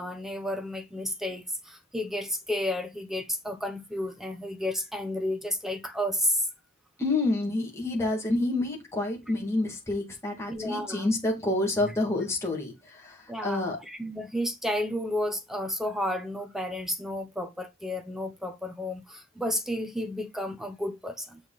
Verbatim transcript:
uh, never make mistakes. He gets scared, he gets uh, confused, and he gets angry, just like us. Mm, he, he does, and he made quite many mistakes that actually Yeah, changed the course of the whole story. yeah. Uh, His childhood was uh, so hard. No parents, no proper care, no proper home. But still, he become a good person.